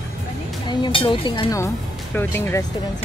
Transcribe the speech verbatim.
Ayun yung floating ano, floating restaurant.